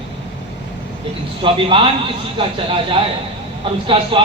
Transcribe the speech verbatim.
लेकिन स्वाभिमान किसी का चला जाए और उसका